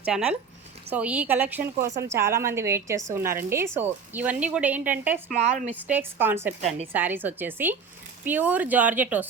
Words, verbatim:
Channel. So ఈ collection కోసం చాలామంది వెయిట్ చేస్తూ ఉన్నారండి. సో ఇవన్నీ కూడా ఏంటంటే స్మాల్ మిస్టేక్స్ కాన్సెప్ట్ అండి. శారీస్ వచ్చేసి ప్యూర్ జార్జెట్ వస్తుంది.